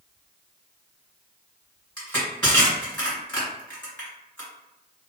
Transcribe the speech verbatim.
(no speech)